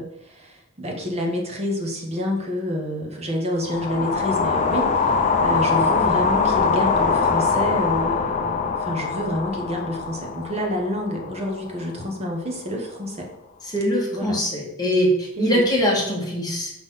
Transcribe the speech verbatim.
bah, qu'il la maîtrise aussi bien que, euh, j'allais dire aussi bien que je la maîtrise, mais oui, euh, je veux vraiment qu'il garde le français, euh, enfin je veux vraiment qu'il garde le français. Donc là, la langue aujourd'hui que je transmets à mon fils, c'est le français. C'est le français. Voilà. Et il a quel âge ton fils?